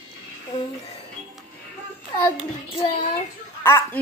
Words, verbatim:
Uh, uh,